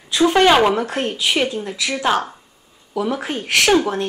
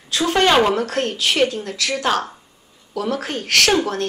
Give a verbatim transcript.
除非要我们可以确定的知道，我们可以胜过那